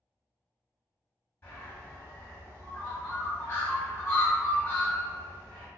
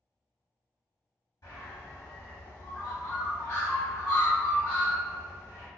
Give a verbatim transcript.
(no speech)